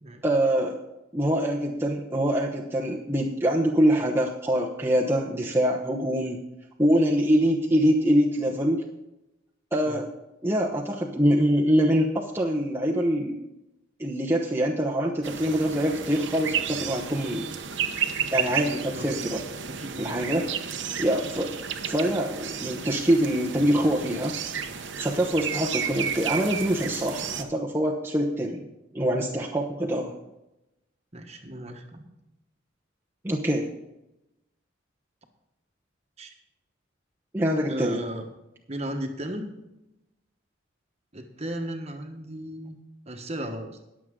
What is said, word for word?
إمم. آآ رائع جدًا، رائع جدًا، بيبقى عنده كل حاجة ق قيادة، دفاع، هجوم، وقُلنا الelite elite elite level. إمم. آآ yeah أعتقد م م من أفضل اللعيبة ال اللي جات في يعني أنت لو عملت تقييم أفضل لعيبة في التاريخ خالص أعتقد هو هيكون يعني عادي top ثلاثين برضه والّا حاجة. yeah ف فlyeah التشكيل التاريخ هو فيها، فكفو يستحق يكون الت عمل evolution الصراحة، أعتقد فهو بالنسبة لي التاني وعن استحقاقه كده آه. ماشي، أنا موافق عامةً. أوكي. ماشي. مين عندك التاني؟ آآ مين عندي التامن؟ التامن عندي السابع بقى قصدي.